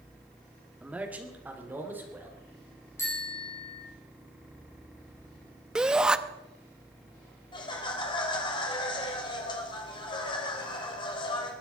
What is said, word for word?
A merchant of enormous wealth.